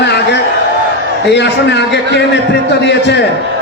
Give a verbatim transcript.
আগে এই আসনে আগে কে নেতৃত্ব দিয়েছে